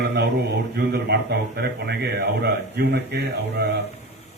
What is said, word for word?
ಅವರು ಅವ್ರ ಜೀವನದಲ್ಲಿ ಮಾಡ್ತಾ ಹೋಗ್ತಾರೆ. ಕೊನೆಗೆ ಅವರ ಜೀವನಕ್ಕೆ ಅವರ